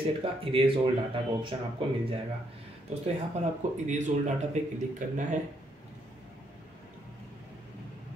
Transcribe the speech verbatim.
Set का erase all data का option आपको मिल जाएगा। दोस्तों यहाँ पर आपको इरेज ऑल डाटा पे क्लिक करना है।